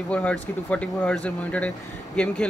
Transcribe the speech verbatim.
Four hertz কি two forty four হার্টসের মনিটরে game খেলবো।